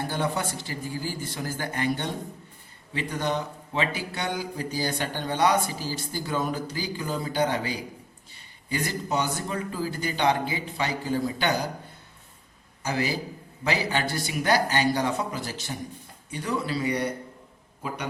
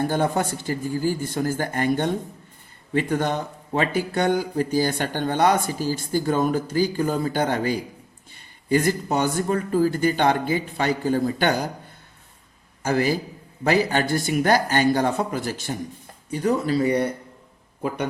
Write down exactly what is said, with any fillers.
angle of a sixty degree. This one is the angle with the vertical with a certain velocity. It's the ground three kilometer away. Is it possible to hit the target five kilometer away by adjusting the angle of a projection? ಇದು ನಿಮಗೆ ಕೊಟ್ಟ